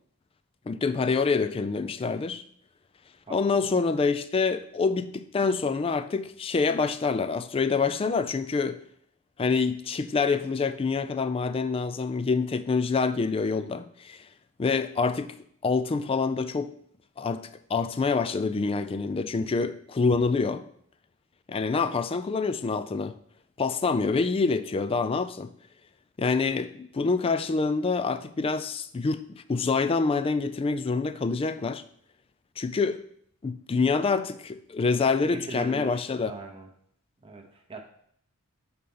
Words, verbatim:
Bütün parayı oraya dökelim demişlerdir. Ondan sonra da işte o bittikten sonra artık şeye başlarlar. Asteroide başlarlar çünkü hani çipler yapılacak, dünya kadar maden lazım. Yeni teknolojiler geliyor yolda. Ve artık altın falan da çok artık artmaya başladı dünya genelinde. Çünkü kullanılıyor. Yani ne yaparsan kullanıyorsun altını. Paslanmıyor ve iyi iletiyor. Daha ne yapsın? Yani bunun karşılığında artık biraz yurt uzaydan maden getirmek zorunda kalacaklar. Çünkü dünyada artık rezervleri tükenmeye Tükenebilir. başladı. Aynen. Evet. Ya